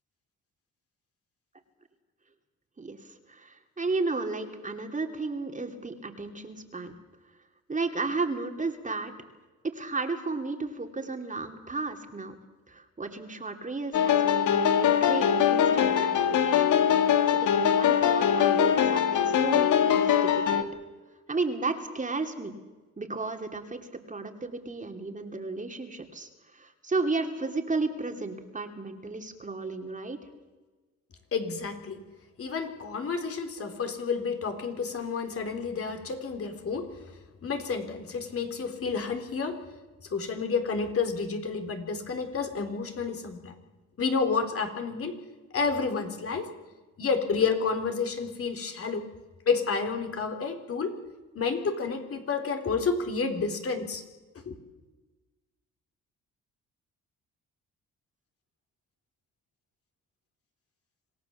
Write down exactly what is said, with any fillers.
Yes. And you know, like another thing is the attention span. Like I have noticed that it's harder for me to focus on long tasks now. Watching short reels has made me crave instant gratification. Sitting in one place or doing something slowly is difficult. I mean, that scares me because it affects the productivity and even the relationships. So we are physically present but mentally scrolling, right? Exactly. Even conversation suffers. You will be talking to someone, suddenly they are checking their phone mid sentence. It makes you feel unheard. Social media connect us digitally but disconnect us emotionally sometimes. We know what's happening in everyone's life, yet real conversation feels shallow. It's ironic how a tool meant to connect people can also create distance.